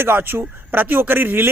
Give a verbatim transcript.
కావచ్చు, ప్రతి ఒక్కరి రిలే